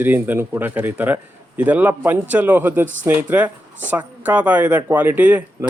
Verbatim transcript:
ಅಂತಲೂ ಕೂಡ ಕರೀತಾರೆ. ಇದೆಲ್ಲ ಪಂಚಲೋಹದ ಸ್ನೇಹಿತರೆ, ಸಕ್ಕತ್ತಾಗಿದೆ ಕ್ವಾಲಿಟಿ.